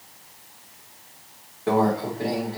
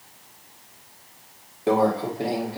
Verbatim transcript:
Door opening.